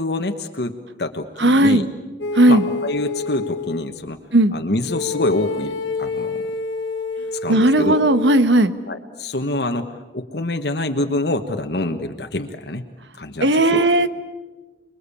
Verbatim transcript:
をね、作った時はい。に、ま、はい。お粥作る時に、その、うん。あの、水をすごい多くいあの、使うんですけど、はい、なるほど、はいはい。その、あの、お米じゃない部分をただ飲んでるだけみたいなね、感じなんですよ、今日は。ええ！